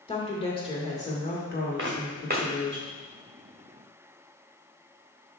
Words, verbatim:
Doctor Dexter had some rough drawings in consideration.